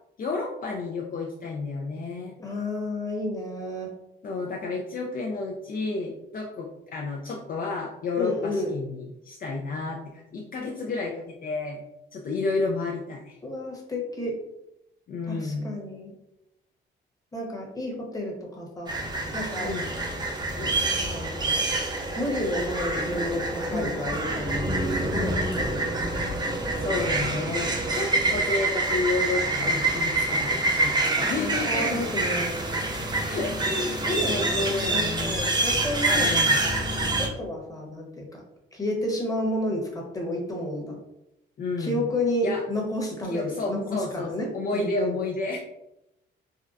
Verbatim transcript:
ヨーロッパに旅行行きたいんだよね。ああ、いいな。そう、だからいちおく円のうち、どこ、あの、ちょっとはヨーうロッパ資んうん。金にしたいなって感じ。いっかげつぐらいかけて、ちょっといろいろ回りたい。うわー、素敵。う確かん。に。なんか、いいホテルとかさ、なんかいいよね。あの、無理のない分だけ高いとあれかもしれないけど、そうだね。ちょっと贅沢ヨーロッパに気にしたいか最高でな。すね。え、いいね。なんか、本当に、ちょっとはさ、なんていうか、消えてしまうものに使ってもいいと思うんだ。記うん。憶にいや、残すたきよ、めに、そう残すそうそうそう。からね。う思い出、んうん。思い出。